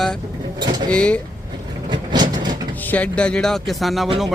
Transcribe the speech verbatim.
ਇਹ ਸ਼ੈੱਡ ਹੈ ਜਿਹੜਾ ਕਿਸਾਨਾਂ ਵੱਲੋਂ